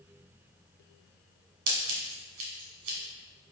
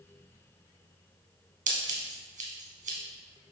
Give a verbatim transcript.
(no speech)